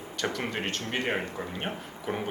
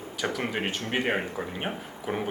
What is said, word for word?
제품들이 준비되어 있거든요. 그런